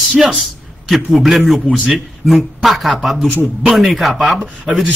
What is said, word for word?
conscience que problème yo posé, nous pas capables, nous sommes bon incapables,